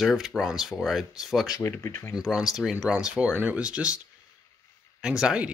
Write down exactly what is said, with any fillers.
deserved bronze four. I fluctuated between bronze three and bronze four, and it was just anxiety.